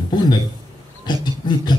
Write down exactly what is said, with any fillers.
Una